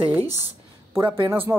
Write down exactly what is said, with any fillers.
seis por apenas